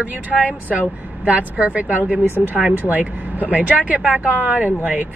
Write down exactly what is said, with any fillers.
interview time, so that's perfect. That'll give me some time to like put my jacket back on and like